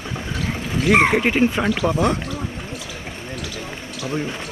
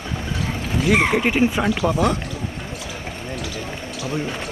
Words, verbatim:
He located in front, Baba.